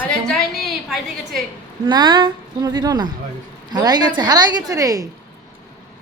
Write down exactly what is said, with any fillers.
আরে যায়নি, ফাইটে গেছে না, কোনোদিনও না, হারাই গেছে, হারাই গেছে রে।